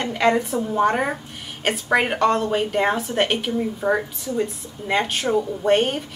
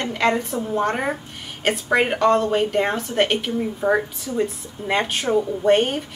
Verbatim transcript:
and added some water and sprayed it all the way down so that it can revert to its natural wave.